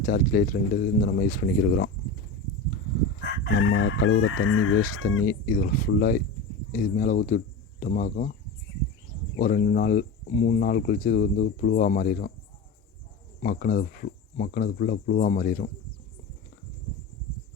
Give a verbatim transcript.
Charge light ரெண்டு இந்த நம்ம யூஸ் பண்ணிக்கிருக்கிறோம். நம்ம கழுவுற தண்ணி வேஸ்ட் தண்ணி இதில் ஃபுல்லாக இது மேலே ஊற்றி விட்டோமாக்கும் ஒரு ரெண்டு நாள் மூணு நாள் கழித்து இது வந்து புழுவாக மாறிடும். மக்கினது மக்கினது ஃபுல்லாக புழுவாக மாறிடும்.